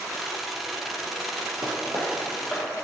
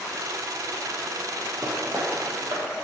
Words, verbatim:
(no speech)